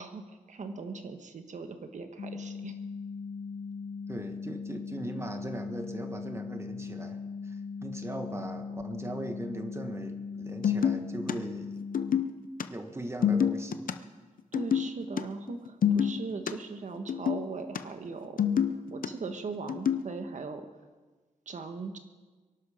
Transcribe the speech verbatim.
看东成西就，我就会变开心。对，就就就你把这两个，只要把这两个连起来，你只要把王家卫跟刘镇伟连起来，就会有不一样的东西。对，是的。然后不是就是梁朝伟，还有我记得是王菲，还有张